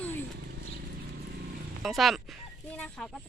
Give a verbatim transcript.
สองสามนี่นะคะก็